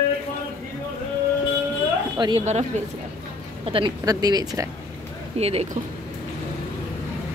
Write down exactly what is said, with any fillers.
और ये बर्फ बेच रहा है, पता नहीं रद्दी बेच रहा है। ये देखो